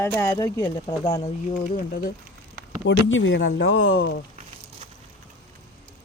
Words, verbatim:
അവിടെ ആരോഗ്യമല്ലേ പ്രധാനം. അയ്യോ ഇത് കണ്ടത് ഒടിഞ്ഞു വീണല്ലോ.